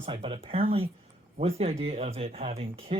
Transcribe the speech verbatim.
site, but apparently with the idea of it having kids